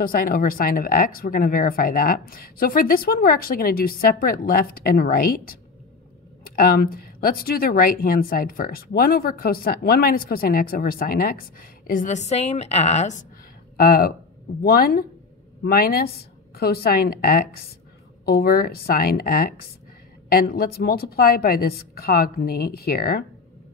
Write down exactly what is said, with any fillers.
cosine over sine of x. We're going to verify that. So for this one, we're actually going to do separate left and right. Um, let's do the right-hand side first. one over cosine, one minus cosine x over sine x is the same as uh, one minus cosine x over sine x. And let's multiply by this cognate here.